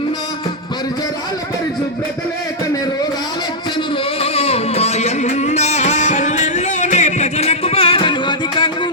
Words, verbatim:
పరిసరాల పరిశుభ్రతలేకనే రోగాలొచ్చను రో మాయన్న.